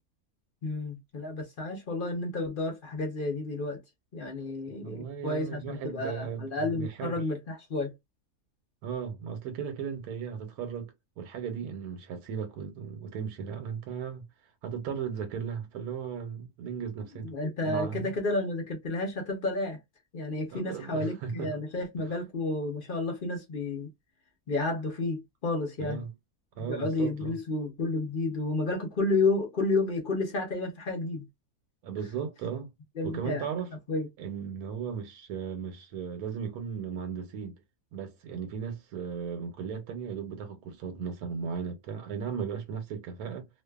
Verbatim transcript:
مم. لا بس عايش والله ان انت بتدور في حاجات زي دي دلوقتي يعني، والله كويس يعني عشان الواحد تبقى على آه، الاقل متخرج بيحاول. مرتاح شويه. اه، ما اصل كده كده انت ايه هتتخرج، والحاجة دي ان مش هتسيبك وت- وتمشي، لا انت هتضطر تذاكر لها، فاللي هو ننجز نفسنا. انت مع كده كده لو ما ذاكرتلهاش هتفضل قاعد. يعني في ناس حواليك، انا شايف مجالكم ما شاء الله، في ناس بي... بيعدوا فيه خالص يعني، اه اه بيقعدوا بالظبط اه. يدرسوا كله جديد، ومجالكم كل يوم كل يوم ايه، كل ساعه تقريبا في حاجه جديده. بالظبط اه. ده وكمان بتاع تعرف حرفيا. ان هو مش مش لازم يكون مهندسين بس، يعني في ناس آه، من كليات تانية يا دوب بتاخد كورسات مثلا معينة بتاع، اي نعم ما بيبقاش بنفس الكفاءة،